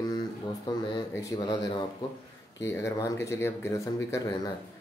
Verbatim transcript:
दोस्तों मैं एक चीज़ बता दे रहा हूँ आपको कि अगर मान के चलिए आप ग्रेजुएशन भी कर रहे हैं ना,